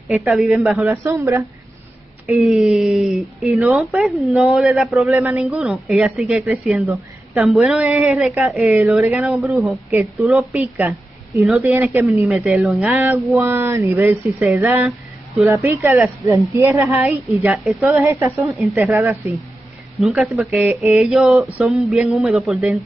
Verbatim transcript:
Estas viven bajo la sombra y, y no, pues, no le da problema ninguno. Ella sigue creciendo. Tan bueno es el, el orégano brujo que tú lo picas y no tienes que ni meterlo en agua, ni ver si se da. Tú la picas, la, la entierras ahí y ya. Todas estas son enterradas así. Nunca, porque ellos son bien húmedos por dentro.